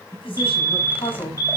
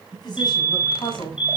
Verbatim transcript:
The physician looked puzzled.